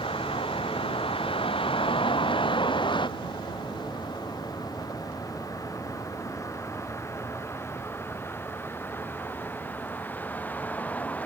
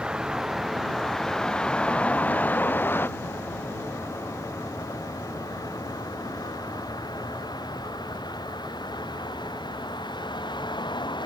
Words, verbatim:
(no speech)